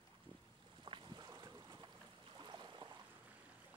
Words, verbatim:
(no speech)